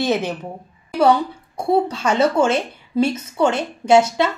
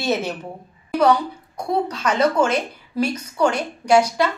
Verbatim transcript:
দিয়ে দেব এবং খুব ভালো করে মিক্স করে গ্যাসটা